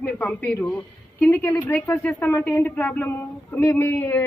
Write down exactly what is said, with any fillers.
మీరు పంపిరు కిందికి వెళ్ళి బ్రేక్ఫాస్ట్ చేస్తామంటే ఏంటి ప్రాబ్లము? మీ మీ